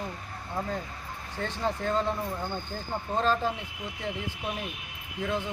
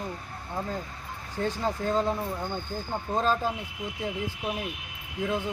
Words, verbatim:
ఆమె చేసిన సేవలను ఆమె చేసిన పోరాటాన్ని స్ఫూర్తిగా తీసుకొని ఈరోజు